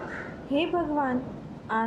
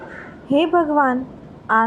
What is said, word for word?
हे भगवान,